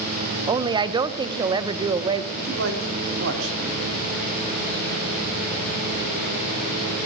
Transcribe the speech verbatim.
Only I don't think she'll ever do away with it. Watch.